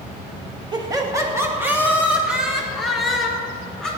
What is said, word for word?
(no speech)